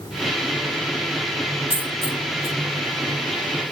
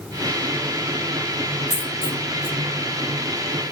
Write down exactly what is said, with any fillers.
(no speech)